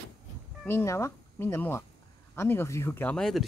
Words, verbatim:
みんなはみんなもう雨が降るよき雨宿り